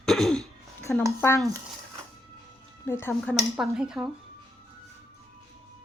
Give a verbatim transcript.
ขนมปังเลยทำขนมปังให้เขา